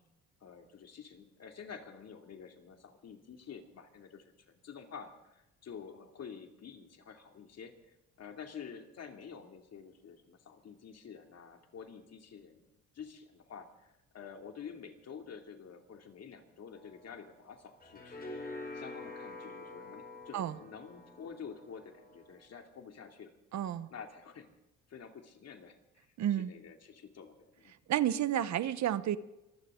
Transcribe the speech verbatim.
呃，就是吸尘，呃，现在可能有那个什么扫地机械，对吧？现在就是全自动化的，就会比以前会好一些。呃，但是在没有那些就是什么扫地机器人啊、拖地机器人之前的话，呃，我对于每周的这个或者是每两周的这个家里的打扫是是相当的抗拒，就是说能就是哦，能拖就拖的感觉，这实在拖不下去了，哦，那才会非常不情愿的去那嗯，个去去做的。嗯。那你现在还是这样对